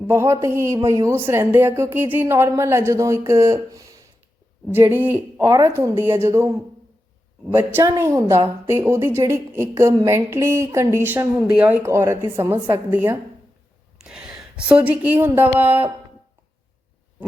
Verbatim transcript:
ਬਹੁਤ ਹੀ ਮਾਯੂਸ ਰਹਿੰਦੇ ਆ, ਕਿਉਂਕਿ ਜੀ ਨੋਰਮਲ ਆ ਜਦੋਂ ਇੱਕ ਜਿਹੜੀ ਔਰਤ ਹੁੰਦੀ ਆ ਜਦੋਂ ਬੱਚਾ ਨਹੀਂ ਹੁੰਦਾ ਤੇ ਉਹਦੀ ਜਿਹੜੀ ਇੱਕ ਮੈਂਟਲੀ ਕੰਡੀਸ਼ਨ ਹੁੰਦੀ ਆ ਉਹ ਇੱਕ ਔਰਤ ਹੀ ਸਮਝ ਸਕਦੀ ਆ। ਸੋ ਜੀ ਕੀ ਹੁੰਦਾ ਵਾ,